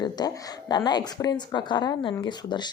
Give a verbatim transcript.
ಇರುತ್ತೆ. ನನ್ನ ಎಕ್ಸ್ಪೀರಿಯೆನ್ಸ್ ಪ್ರಕಾರ ನನಗೆ ಸುದರ್ಶನ್